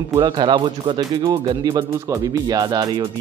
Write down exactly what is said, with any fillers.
पूरा खराब हो चुका था क्योंकि वो गंदी बदबू उसको अभी भी याद आ रही होती है।